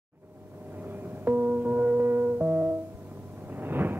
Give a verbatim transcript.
(no speech)